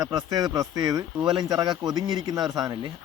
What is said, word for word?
press ചെയ്ത് press ചെയ്ത് തൂവലും ചിറകൊക്കെ ഒതുങ്ങിയിരിക്കുന്ന ഒരു സാധനമല്ലേ,